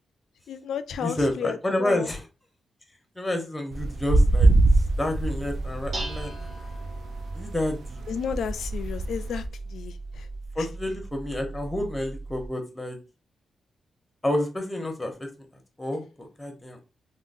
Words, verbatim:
She's not Me child self, free like at whenever I all. see, whenever I see some dude just like staggering left and right, I'm like, is it that deep? It's not that serious. Exactly. Fortunately for me, I can hold my liquor, but like I was expecting it not to affect me at all. But goddamn.